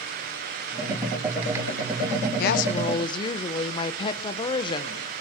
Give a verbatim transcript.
Casserole is usually my pet diversion.